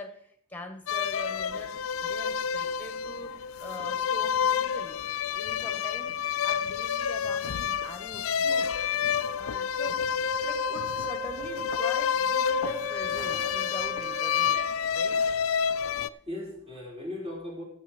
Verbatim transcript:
cancer and just they are expected to uh, soak physically. Even sometimes at days we are asking, are you okay? Uh, so like would certainly require physical presence without internet, right? Yes, uh, when you talk about